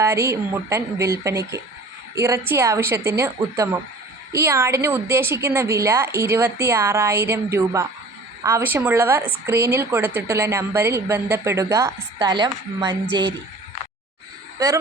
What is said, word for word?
കാരി മുട്ടൻ വിൽപ്പനയ്ക്ക്. ഇറച്ചി ആവശ്യത്തിന് ഉത്തമം. ഈ ആടിന് ഉദ്ദേശിക്കുന്ന വില ഇരുപത്തി ആറായിരം രൂപ. ആവശ്യമുള്ളവർ സ്ക്രീനിൽ കൊടുത്തിട്ടുള്ള നമ്പറിൽ ബന്ധപ്പെടുക. സ്ഥലം മഞ്ചേരി.